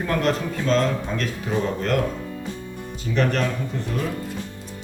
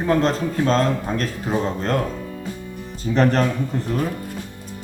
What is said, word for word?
피망과 청피망 반 개씩 들어가고요. 진간장 한 큰술,